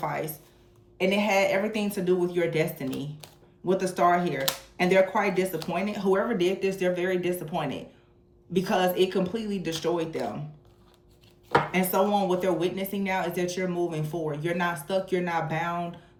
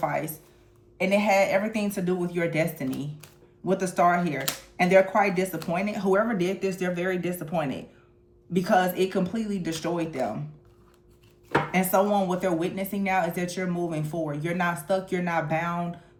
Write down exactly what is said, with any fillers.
and it had everything to do with your destiny with the star here. And they're quite disappointed. Whoever did this, they're very disappointed because it completely destroyed them. And someone, what they're witnessing now is that you're moving forward. You're not stuck. You're not bound